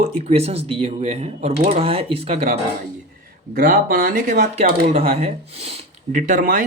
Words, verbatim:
Equations दिए हुए हैं और बोल रहा है इसका ग्राफ बनाइए। ग्राफ बनाने के बाद क्या बोल रहा है, डिटरमाइन